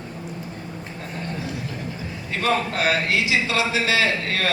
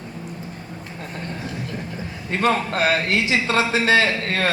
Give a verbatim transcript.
ഇപ്പം ഈ ചിത്രത്തിന്റെ